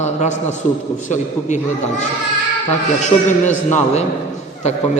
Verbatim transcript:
раз на сутку, все, і побігли далі. Так, якщо б ми знали, так пам'ятаємо,